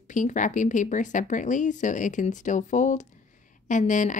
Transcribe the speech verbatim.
pink wrapping paper separately so it can still fold. And then